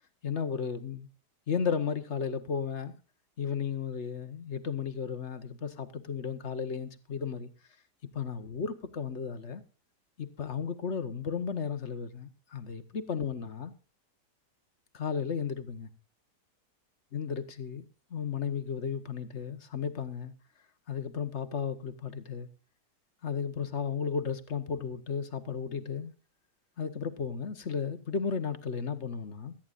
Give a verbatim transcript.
ஏன்னா ஒரு இயந்திரம் மாரி காலையில போவேன். ஈவினிங் ஒரு எட்டு மணிக்கு வருவேன். அதுக்கப்புறம் சாப்பிட்டு தூங்கிடுவேன். காலையில எழுந்திச்சு போய் இது மாரி. இப்ப நான் ஊர் பக்கம் வந்ததால, இப்ப அவங்க கூட ரொம்ப ரொம்ப நேரம் செலவிடுறேன். அத எப்படி பண்ணுவேன்னா, காலையில எந்திரிப்பேங்க. எந்திரிச்சு மனைவிக்கு உதவி பண்ணிட்டு சமைப்பாங்க. அதுக்கப்புறம் பாப்பாவ குளிப்பாட்டிட்டு, அதுக்கப்புறம் சா அவங்களுக்கும் ட்ரெஸ்லாம் போட்டு விட்டு, சாப்பாடு ஊட்டிட்டு, அதுக்கப்புறம் போவோங்க. சில விடுமுறை நாட்கள்ல என்ன பண்ணுவோன்னா